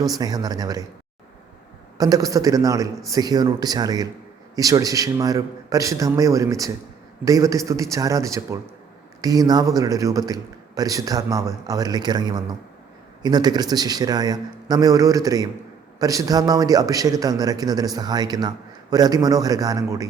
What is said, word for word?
സ്നേഹം നിറഞ്ഞവരെ, പെന്തക്കോസ്ത് തിരുനാളിൽ സിഹിയോൻ ഊട്ടുശാലയിൽ ഈശോയുടെ ശിഷ്യന്മാരും പരിശുദ്ധ അമ്മയും ഒരുമിച്ച് ദൈവത്തെ സ്തുതിച്ചാരാധിച്ചപ്പോൾ തീനാവുകളുടെ രൂപത്തിൽ പരിശുദ്ധാത്മാവ് അവരിലേക്ക് ഇറങ്ങി വന്നു. ഇന്നത്തെ ക്രിസ്തു ശിഷ്യരായ നമ്മെ ഓരോരുത്തരെയും പരിശുദ്ധാത്മാവിൻ്റെ അഭിഷേകത്താൽ നിറയ്ക്കുന്നതിന് സഹായിക്കുന്ന ഒരു അതിമനോഹര ഗാനം കൂടി